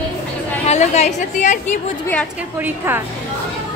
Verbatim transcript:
Hello guys, তুই আর কি বুঝবি আজকের পরীক্ষা?